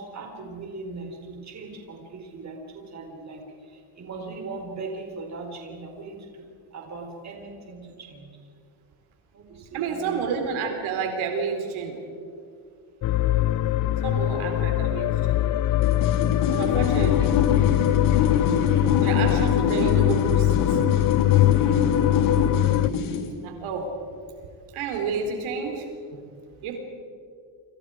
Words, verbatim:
start the willingness to change completely, like totally. Like it must be the one begging for that change and willing to do about anything to change. What we I say, mean, some will even act that like they're willing to change. Some will act like they're willing to change. Unfortunately, their actions will tell you the opposite. Like, oh, I am willing to change. You